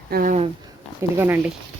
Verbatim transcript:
ఇదిగోనండి